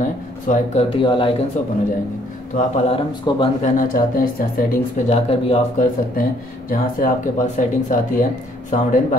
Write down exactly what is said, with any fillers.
Swipe करते ही all icons open हो जाएंगे। तो आप अलार्म्स को बंद करना चाहते हैं, सेटिंग्स पे जाकर भी ऑफ कर सकते हैं, जहाँ से आपके पास सेटिंग्स आती है साउंड एंड